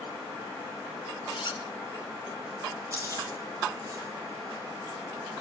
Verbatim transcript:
(no speech)